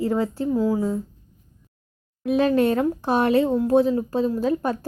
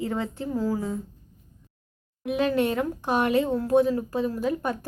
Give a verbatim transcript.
இருபத்தி மூணு. நல்ல நேரம் காலை ஒம்பது முப்பது முதல் பத்து